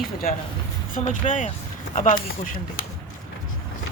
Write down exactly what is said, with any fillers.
जाना। समझ में आया? अब आगे क्वेश्चन देखो।